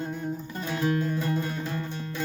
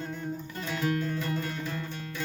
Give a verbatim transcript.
(no speech)